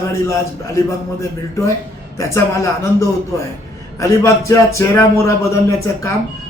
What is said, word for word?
आघाडीला आज अलिबागमध्ये मिळतोय, त्याचा मला आनंद होतोय. अलिबागच्या चेहरा मोहरा बदलण्याचं काम